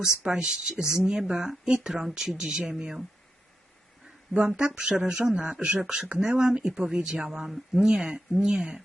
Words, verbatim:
spaść z nieba i trącić ziemię. Byłam tak przerażona, że krzyknęłam i powiedziałam: nie, nie.